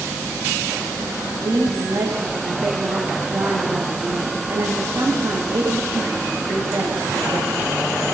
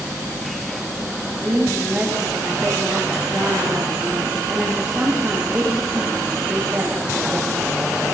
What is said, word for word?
These lessons take not God of me, and sometimes it becomes present.